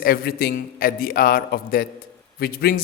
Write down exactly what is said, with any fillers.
everything at the hour of death, which brings